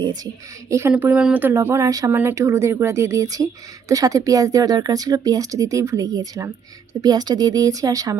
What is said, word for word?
দিয়েছি। এখানে পরিমাণ মতো লবণ আর সামান্য একটু হলুদের গুঁড়া দিয়ে দিয়েছি। তো সাথে পেঁয়াজ দেওয়ার দরকার ছিল, পেঁয়াজটা দিতেই ভুলে গিয়েছিলাম। তো পেঁয়াজটা দিয়ে দিয়েছি আর সামান্য